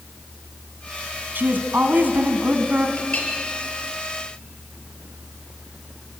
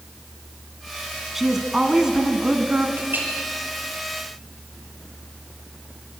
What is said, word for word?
She has always been a good girl.